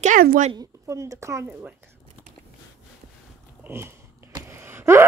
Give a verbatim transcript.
Get one from the comment link.